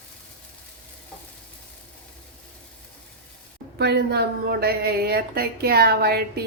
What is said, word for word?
ഇപ്പോഴും നമ്മുടെ ഏത്തക്ക വഴറ്റി